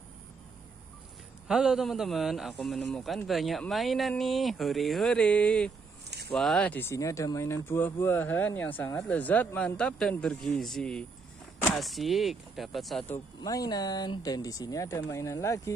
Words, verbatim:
Halo teman-teman, aku menemukan banyak mainan nih. Hore-hore. Wah, di sini ada mainan buah-buahan yang sangat lezat, mantap dan bergizi. Asik, dapat satu mainan dan di sini ada mainan lagi.